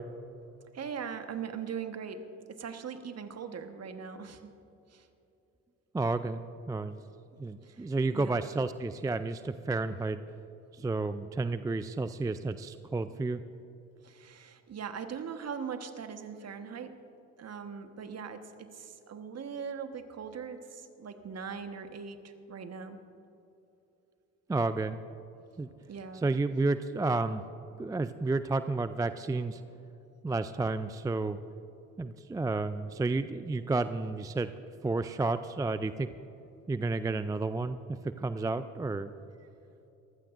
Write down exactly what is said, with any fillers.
Hey, uh, I'm, I'm doing great. It's actually even colder right now. Oh, okay. Oh, so you go by Celsius. Yeah, I'm used to Fahrenheit. So ten degrees Celsius, that's cold for you? Yeah, I don't know how much that is in Fahrenheit, um, but yeah, it's it's a little bit colder. It's like nine or eight right now. Oh, okay. Yeah. So you, we were um, as we were talking about vaccines last time. So, uh, so you you gotten you said four shots. Uh, do you think you're gonna get another one if it comes out, or?